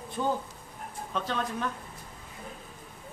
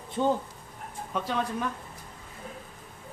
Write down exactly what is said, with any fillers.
줘. 걱정하지 마.